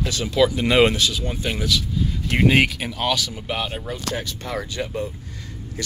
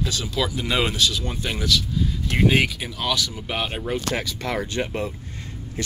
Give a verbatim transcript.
This is important to know, and this is one thing that's unique and awesome about a Rotax powered jet boat.